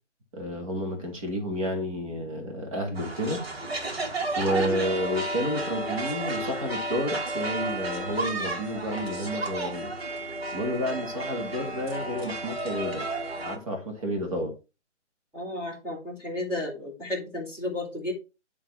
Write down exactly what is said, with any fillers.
آآ هم ما كانش ليهم يعني أهل وكده، و وكانوا متربيين وصاحب الدار كان هو اللي مربيهم بقى من وهُم صغيرين. المهم بقى إن صاحب الدار ده هو محمود حميدة، عارفة محمود حميدة طبعًا. آه عارفة محمود حميدة، باحب تمثيله برضه جدًا.